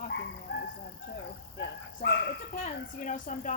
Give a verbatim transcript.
walking animals then too. Yeah. So it depends, you know, some dogs